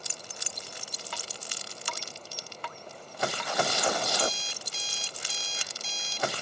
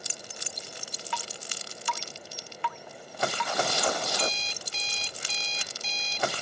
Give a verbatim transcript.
(no speech)